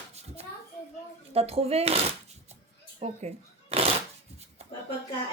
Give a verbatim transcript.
T'as trouvé? Ok.